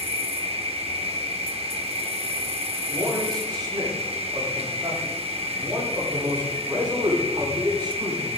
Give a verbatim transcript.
Lawrence Smith of Kentucky, one of the most resolute of the exclusion